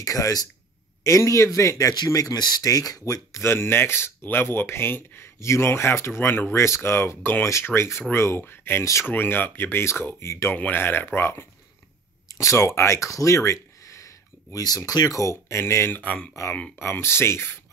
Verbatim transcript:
because in the event that you make a mistake with the next level of paint, you don't have to run the risk of going straight through and screwing up your base coat. You don't want to have that problem. So I clear it with some clear coat, and then I'm I'm I'm safe.